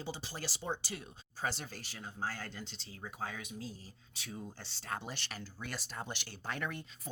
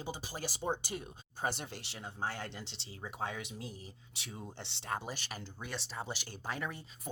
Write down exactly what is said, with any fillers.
able to play a sport too. Preservation of my identity requires me to establish and reestablish a binary